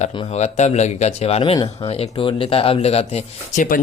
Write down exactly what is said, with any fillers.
करना होगा, तब लगेगा छः बार में ना। हाँ एक ठो और लेता है, अब लगाते हैं छः